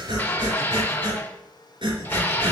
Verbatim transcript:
(no speech)